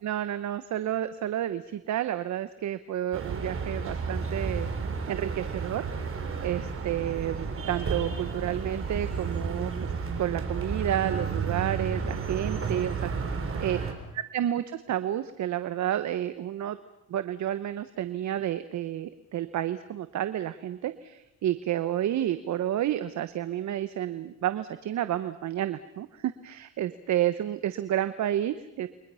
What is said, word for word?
No, no, no, solo solo de visita, la verdad es que fue un viaje bastante enriquecedor, este, tanto culturalmente como, pues, con la comida, los lugares, la gente, o sea, eh, muchos tabús que la verdad, eh, uno, bueno, yo al menos tenía de de del país como tal, de la gente, y que hoy por hoy, o sea, si a mí me dicen: "Vamos a China", vamos mañana, ¿no? Este, es un es un gran país, eh